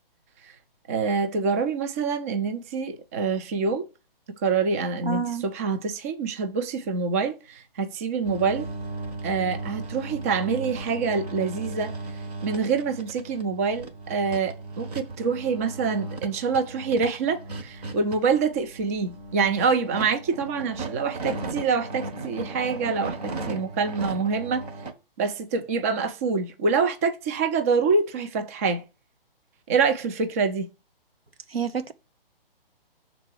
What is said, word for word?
آآ تجرّبي مثلًا إن أنتِ آآ في يوم تقرّري أنا إن أنتِ آه. الصبح هتصحي مش هتبُصّي في الموبايل، هتسيبي الموبايل، آآ هتروحي تعملي حاجة لذيذة من غير ما تمسكي الموبايل، آآ ممكن تروحي مثلًا إن شاء الله تروحي رحلة والموبايل ده تقفليه، يعني آه يبقى معاكِ طبعًا عشان لو احتجتِ لو احتجتِ حاجة، لو احتجتِ مكالمة مهمة، بس تب يبقى مقفول، ولو احتجتِ حاجة ضروري تروحي فاتحاه. إيه رأيِك في الفكرة دي؟ هي فك